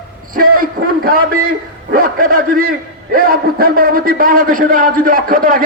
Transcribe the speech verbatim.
সেই খুন খারাপি রক্ষাটা যদি এই অভ্যুত্থান পরবর্তী বাংলাদেশে তারা যদি অক্ষত রাখে